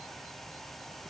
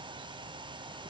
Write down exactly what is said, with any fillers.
(no speech)